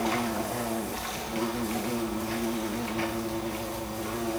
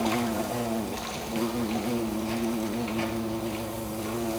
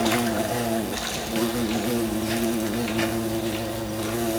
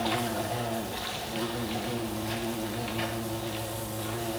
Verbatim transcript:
(no speech)